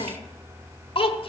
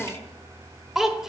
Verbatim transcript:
Ecco.